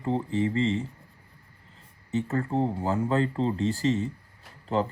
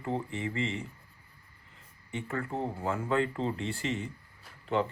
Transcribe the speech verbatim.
to E V equal to one by two D C, तो आप